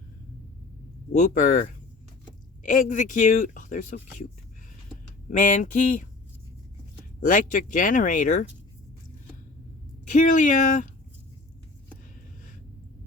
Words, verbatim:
Whooper. Execute. Oh, they're so cute. Mankey. Electric Generator. Kirlia.